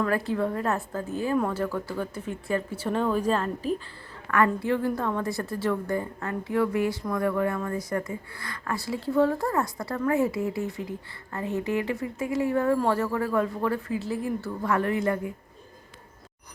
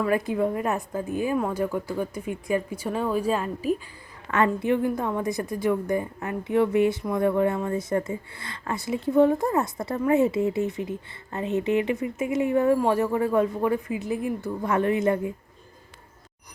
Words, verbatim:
আমরা কিভাবে রাস্তা দিয়ে মজা করতে করতে ফিরছি। আর পিছনে ওই যে আন্টি আন্টিও কিন্তু আমাদের সাথে যোগ দেয়, আন্টিও বেশ মজা করে আমাদের সাথে। আসলে কি বলো তো, রাস্তাটা আমরা হেঁটে হেঁটেই ফিরি, আর হেঁটে হেঁটে ফিরতে গেলে এইভাবে মজা করে গল্প করে ফিরলে কিন্তু ভালোই লাগে।